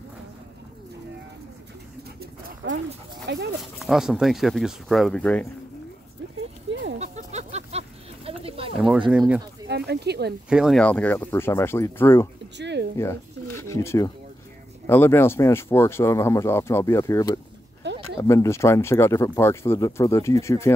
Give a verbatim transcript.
Um, I got it. Awesome. Thanks. Yeah, if you could subscribe, that'd be great. Okay, yeah. And what was your name again? Um, I'm Caitlin. Caitlin, yeah, I don't think I got the first time actually. Drew. Drew. Yeah. Nice to meet you. You too. I live down in Spanish Fork, so I don't know how much often I'll be up here, but okay. I've been just trying to check out different parks for the for the YouTube channel.